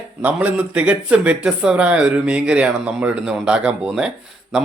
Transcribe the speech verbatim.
നമ്മളിന്ന് തികച്ചും വ്യത്യസ്തമായ ഒരു മീൻകറിയാണ് നമ്മൾ ഇടുന്ന് ഉണ്ടാക്കാൻ പോകുന്നത്.